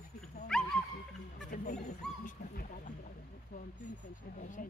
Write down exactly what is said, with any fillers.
Von fünfundzwanzig Prozent